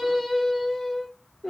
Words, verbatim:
(no speech)